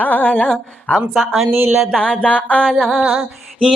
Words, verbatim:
आला, आमचा अनिल दादा आला.